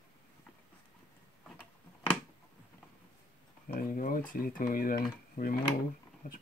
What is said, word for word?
There you go, it's easy to even remove.